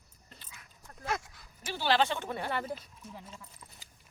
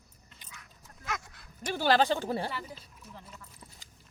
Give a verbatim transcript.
นี่กูตรงไหนบ้างใช่กูถูกคนเหนือ